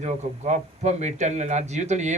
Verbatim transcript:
ఇది ఒక గొప్ప మెట్టల్. నా జీవితంలో ఏ